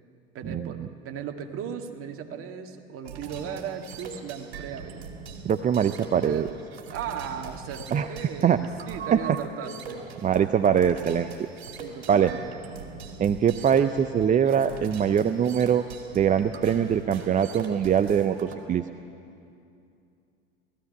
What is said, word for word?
Penélope Cruz, Melissa Paredes, Olvido Gara, Cruz Lamprea. Creo que Marisa Paredes. Ah, acerté. Sí, también acertaste. Marisa Paredes, excelente. Vale. ¿En qué país se celebra el mayor número de grandes premios del Campeonato Mundial de Motociclismo?